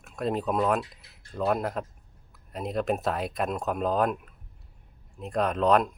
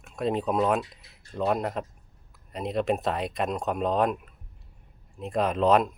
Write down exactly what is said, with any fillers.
ก็จะมีความร้อนร้อนนะครับอันนี้ก็เป็นสายกันความร้อนอันนี้ก็ร้อน